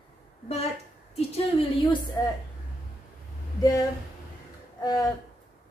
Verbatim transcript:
but teacher will use uh, the uh,